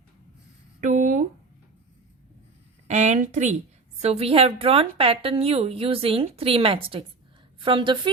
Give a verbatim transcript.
two and three. So we have drawn pattern U using three matchsticks. From the